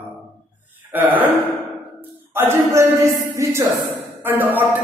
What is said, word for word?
And algebra is features and